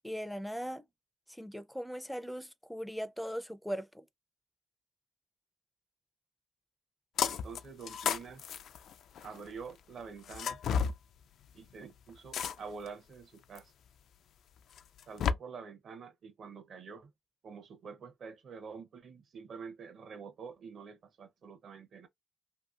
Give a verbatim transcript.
y de la nada sintió cómo esa luz cubría todo su cuerpo. Entonces Don Pina abrió la ventana y se dispuso a volarse de su casa. Saltó por la ventana y cuando cayó, como su cuerpo está hecho de dumpling, simplemente rebotó y no le pasó absolutamente nada.